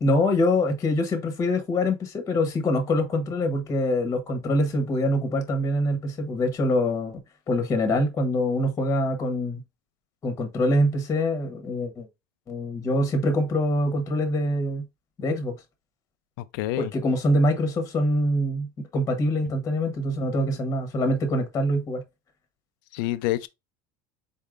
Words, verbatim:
No, yo, es que yo siempre fui de jugar en P C, pero sí conozco los controles porque los controles se podían ocupar también en el P C. Pues de hecho, lo, por lo general, cuando uno juega con, con controles en P C, eh, eh, yo siempre compro controles de, de Xbox, Ok. porque como son de Microsoft, son compatibles instantáneamente, entonces no tengo que hacer nada, solamente conectarlo y jugar. Sí, de hecho.